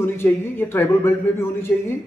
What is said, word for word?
होनी चाहिए, ये ट्राइबल बेल्ट में भी होनी चाहिए।